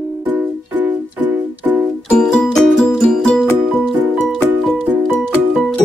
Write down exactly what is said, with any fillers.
(no speech)